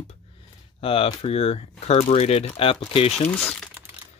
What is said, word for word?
uh, for your carbureted applications.